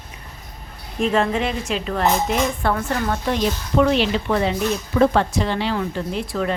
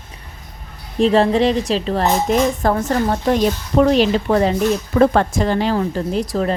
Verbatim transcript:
ఈ గంగిరేగి చెట్టు అయితే సంవత్సరం మొత్తం ఎప్పుడు ఎండిపోదండి, ఎప్పుడు పచ్చగానే ఉంటుంది చూడండి.